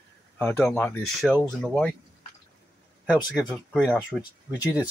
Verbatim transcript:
I don't like these shells in the way. Helps to give the greenhouse rigidity.